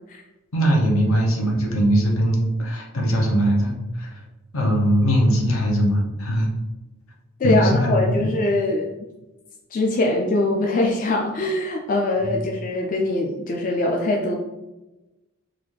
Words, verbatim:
那也没关系嘛，就等于是跟那个叫什么来着，呃，面基还是什么，对呀，等于是那我就跟是之前就不太想，呃，就是跟你就是聊太多。